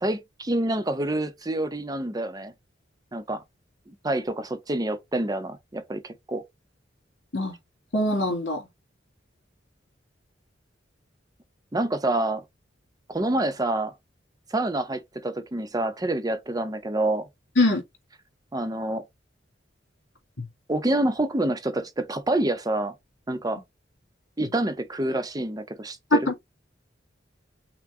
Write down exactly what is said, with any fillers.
最近なんかフルーツ寄りなんだよね。なんか、タイとかそっちに寄ってんだよな。やっぱり結構。あ、そうなんだ。なんかさ、この前さ、サウナ入ってた時にさ、テレビでやってたんだけど、うん。あの、沖縄の北部の人たちってパパイヤさ、なんか、炒めて食うらしいんだけど知ってる？